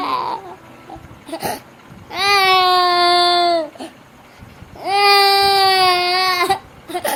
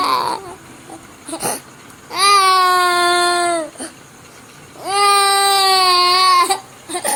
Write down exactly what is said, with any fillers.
(no speech)